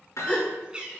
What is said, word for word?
(no speech)